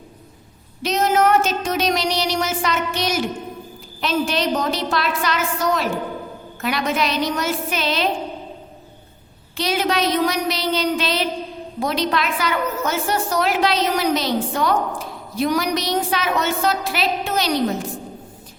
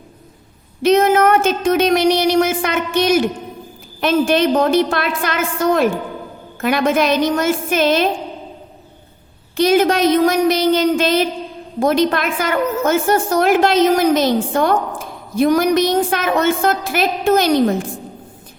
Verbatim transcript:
Do you know that today many animals are killed and their body parts are sold? ઘણા બધા animals છે killed by human being and their body parts are also sold by human beings. So human beings are also threat to animals.